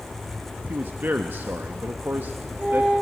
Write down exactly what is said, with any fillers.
He was very sorry, but of course, that